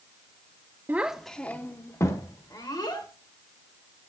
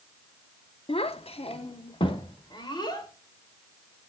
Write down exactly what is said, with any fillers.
Nothing. Eh?